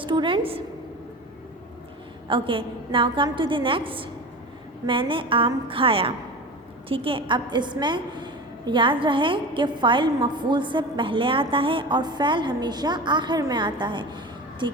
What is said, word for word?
students? Okay, now come to the next. मैंने आम खाया. ठीक है, अब इसमें याद रहे कि फ़ाइल मफ़ूल से पहले आता है और फ़ैल हमेशा आखिर में आता है.